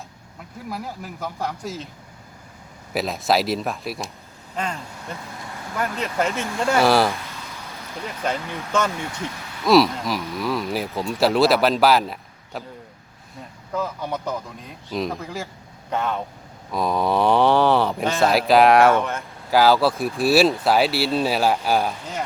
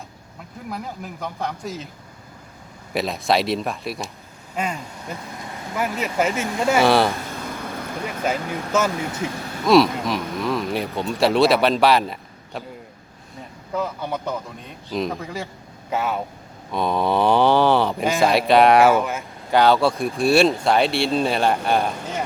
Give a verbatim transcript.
มันขึ้นมาเนี่ยหนึ่งสองสามสี่เป็นไรสายดินป่ะหรือไงอ่าเป็นบ้านเรียกสายดินก็ได้อ่าเขาเรียกสายนิวตันนิวทริกอืมอืมเนี่ยผมจะรู้แต่บ้านๆน่ะถ้าเนี่ยก็เอามาต่อตัวนี้ถ้าเป็นเขาเรียกกาวอ๋อเป็นสายกาวกาวก็คือพื้นสายดินเนี่ยแหละอ่า